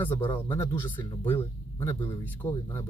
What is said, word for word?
забирали, мене дуже сильно били, мене били військові, мене